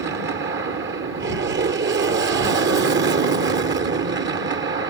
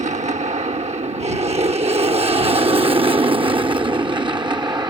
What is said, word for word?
(no speech)